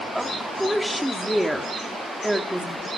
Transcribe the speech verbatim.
Of course she's there. Eric was